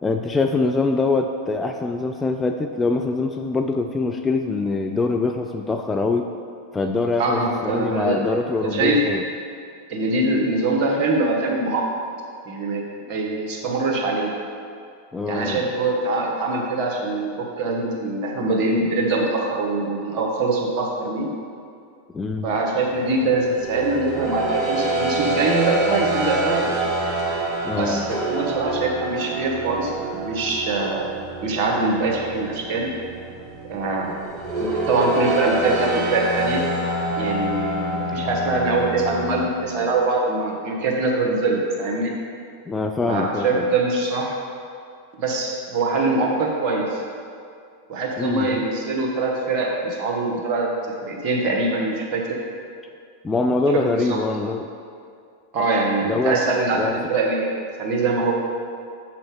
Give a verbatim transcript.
انت شايف النظام دوت احسن نظام السنه اللي فاتت؟ لو مثلا نظام الصيف برضو كان فيه مشكله ان الدوري بيخلص متاخر قوي، فالدوري هيخلص السنه دي مع الدورات اه انا الاوروبيه شايف طيب. ان دي النظام ده حلو هتعمل مؤقت، يعني ما ما يستمرش عليه. يعني انا اه. شايف ان هو اتع- اتعمل كده عشان يفك ازمه ان احنا بادئين بنبدا متاخر ون- او نخلص متاخر دي. امم. فشايف ان دي كانت هتساعدنا ان احنا بعد الموسم الموسم الجاي نبدا كويس، نبدا ننافس. اه. بس انا بصراحه شايفها مش فير خالص، ومش مش عادل باي شكل من الاشكال. آه، طبعا كل الفرق محتاجه تلعب الفرق التانيه، يعني مفيش حاجه اسمها ان اول تسعه دول تسعه يلعبوا بعض، ما يمكن في ناس بتتظلم، فاهمني؟ انا فاهمك اه فشايف طبعا. ده مش صح، بس هو حل مؤقت كويس. وحتى ان هم امم. يمثلوا ثلاث فرق يصعدوا ثلاث فرقتين تقريبا، مش فاكر. ما هو الموضوع مش ده فاكر غريب بالظبط. اه. اه يعني انت عايز دوت تقلل عدد دوت الفرق ليه؟ خليه زي ما هو.